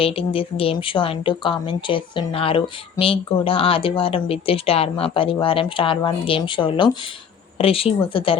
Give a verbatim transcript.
Waiting this game show అంటూ comment చేస్తున్నారు. మీకు కూడా ఆదివారం విత్ స్టార్ మా పరివారం స్టార్ వార్స్ గేమ్ షోలో రిషి వసుధర